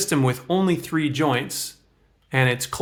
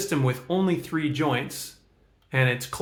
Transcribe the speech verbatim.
system with only three joints and it's